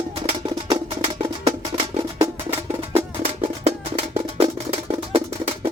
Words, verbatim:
(no speech)